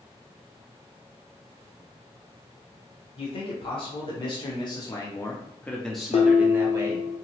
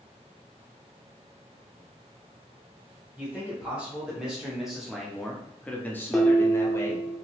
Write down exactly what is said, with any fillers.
Do you think it possible that Mister and Missus Langmore could have been smothered in that way?